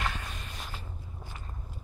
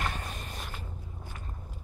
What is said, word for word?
(no speech)